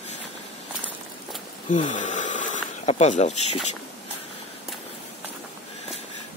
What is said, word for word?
Опоздал чуть-чуть.